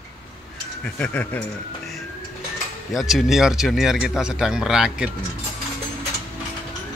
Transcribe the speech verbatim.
Ya junior-junior kita sedang merakit nih.